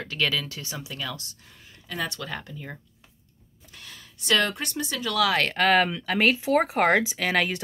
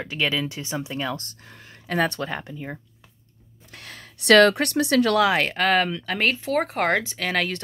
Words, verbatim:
to get into something else. And that's what happened here. So Christmas in July. Um, I made four cards, and I used